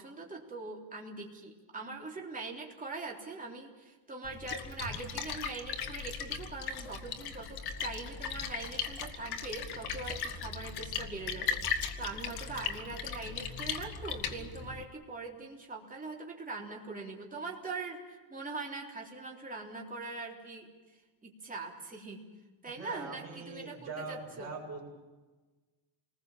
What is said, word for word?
সুন্দর তো তো আমি দেখি আমার ওষুধ ম্যারিনেট করাই আছে, আমি তোমার জাস্ট মানে আগের দিনে আমি ম্যারিনেট করে রেখে দেবো, কারণ যতদিন যত টাইমে তোমার ম্যারিনেশনটা থাকবে তত আর কি খাবারের টেস্টটা বেড়ে যাবে। তো আমি হয়তো বা আগের রাতে ম্যারিনেট করে রাখবো, দেন তোমার আর কি পরের দিন সকালে হয়তো একটু রান্না করে নেবো। তোমার তো আর মনে হয় না খাসির মাংস রান্না করার আর কি ইচ্ছা আছে, তাই না? হ্যাঁ, নাকি আমি তুমি এটা যা করতে চাচ্ছ? যা বল